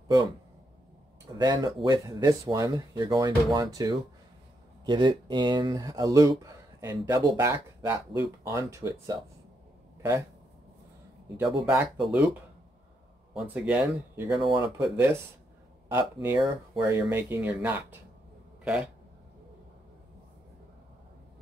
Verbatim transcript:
Boom. Then with this one, you're going to want to get it in a loop and double back that loop onto itself. Okay? You double back the loop. Once again, you're going to want to put this up near where you're making your knot. Okay?